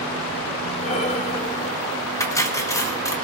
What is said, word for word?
(no speech)